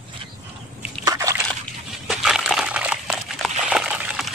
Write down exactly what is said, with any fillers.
(no speech)